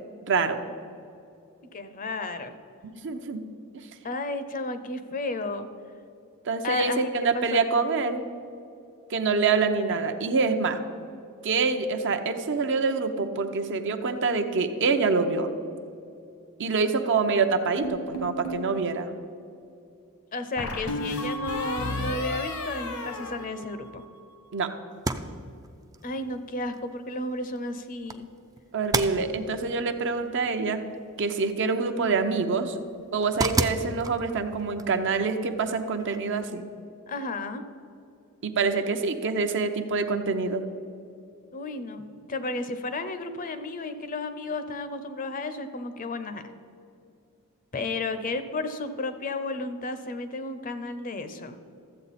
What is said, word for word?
Raro. Qué raro. Ay, chama, qué feo. Entonces Ay, dicen que anda a pelear con él, que no le habla ni nada. Y es más, que él, o sea, él se salió del grupo porque se dio cuenta de que ella lo vio. Y lo hizo como medio tapadito, pues como para que no viera. O sea que si ella no, no lo hubiera visto, él nunca se sale de ese grupo. No. Ay, no, qué asco, porque los hombres son así. Horrible. Entonces yo le pregunté a ella que si es que era un grupo de amigos, o vos sabés que a veces los hombres están como en canales que pasan contenido así. Ajá. Y parece que sí, que es de ese tipo de contenido. Uy, no. O sea, porque si fueran el grupo de amigos y que los amigos están acostumbrados a eso, es como que bueno, ajá. Pero que él por su propia voluntad se mete en un canal de eso.